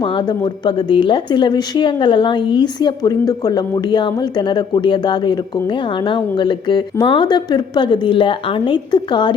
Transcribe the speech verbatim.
மாத முற்பகுதியில் சில விஷயங்கள் எல்லாம் ஈஸியாக புரிந்து கொள்ள முடியாமல் திணறக்கூடியதாக இருக்குங்க. ஆனால் உங்களுக்கு மாத பிற்பகுதியில் அனைத்து காரிய